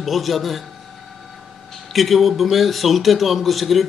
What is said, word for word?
बहुत ज़्यादा है, क्योंकि वो मैं सहूलतें तो हमको सिगरेट